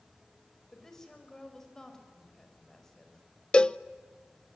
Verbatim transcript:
But this young girl was not prepared for that sales call.